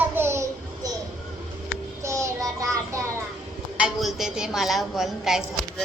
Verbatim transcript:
काय बोलते ते मला बोल काय समजत